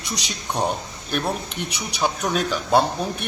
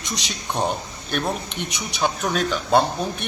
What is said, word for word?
কিছু শিক্ষক এবং কিছু ছাত্র নেতা বামপন্থী